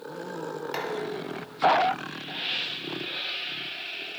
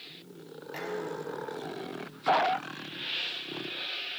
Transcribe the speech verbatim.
(no speech)